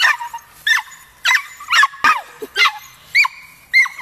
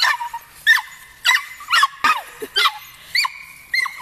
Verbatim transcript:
(no speech)